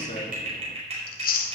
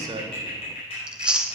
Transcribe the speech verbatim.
So